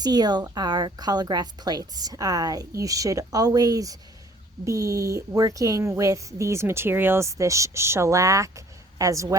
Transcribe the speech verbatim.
seal our collagraph plates. Uh, you should always be working with these materials, this shellac as well.